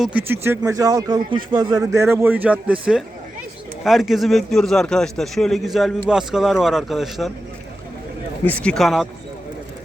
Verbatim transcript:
Küçükçekmece Halkalı Kuşpazarı Dereboyu Caddesi. Herkesi bekliyoruz arkadaşlar. Şöyle güzel bir baskalar var arkadaşlar. Miski kanat.